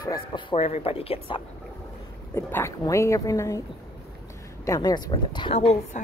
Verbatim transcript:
for us before everybody gets up. They pack them away every night. Down there's where the towels are.